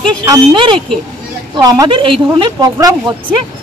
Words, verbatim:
সামনে রেখে তো আমাদের এই ধরনের প্রোগ্রাম হচ্ছে।